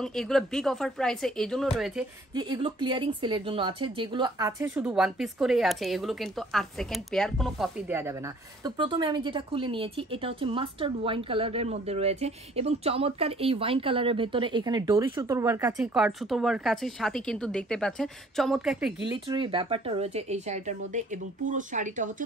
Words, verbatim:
এগুলো big offer প্রাইসে এই জন্য রয়েছে যে এগুলো ক্লিয়ারিং সেলের জন্য আছে, যেগুলো আছে শুধু ওয়ান পিস করেই আছে, এগুলো কিন্তু আর সেকেন্ড পেয়ার কোনো কপি দেওয়া যাবে না। তো প্রথমে আমি যেটা খুলে নিয়েছি এটা হচ্ছে মাস্টার্ড ওয়াইন কালারের মধ্যে রয়েছে এবং চমৎকার এই ওয়াইন কালারের ভেতরে এখানে ডোরি সুতোর ওয়ার্ক আছে, কার্ড সুতোর ওয়ার্ক আছে, সাথে কিন্তু দেখতে পাচ্ছেন চমৎকার একটা গিলিটারি ব্যাপারটা রয়েছে এই শাড়িটার মধ্যে এবং পুরো শাড়িটা হচ্ছে